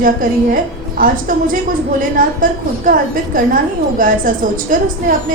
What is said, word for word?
पूजा करी है, आज तो मुझे कुछ भोलेनाथ पर खुद का अर्पित करना ही होगा। ऐसा सोचकर उसने अपने